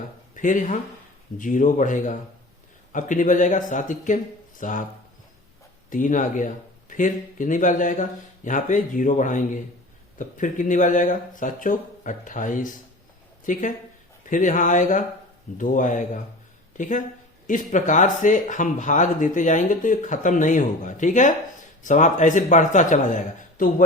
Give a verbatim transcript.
फिर यहाँ जीरो बढ़ेगा, अब कितनी बार जाएगा, सात इक्के सात, तीन आ गया, फिर कितनी बार जाएगा, यहाँ पे जीरो बढ़ाएंगे तो फिर कितनी बार जाएगा, सात चौक अट्ठाईस, ठीक है, फिर यहाँ आएगा दो आएगा, ठीक है। इस प्रकार से हम भाग देते जाएंगे तो ये खत्म नहीं होगा, ठीक है, समाप्त ऐसे बढ़ता चला जाएगा। तो